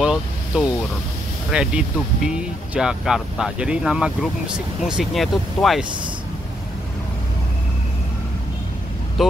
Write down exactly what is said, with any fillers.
World Tour Ready to Be Jakarta. Jadi nama grup musik musiknya itu Twice.